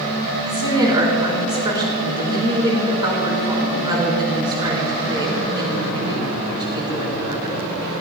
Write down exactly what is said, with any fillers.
Seen in art, expression of the delineating outward form rather than striving to create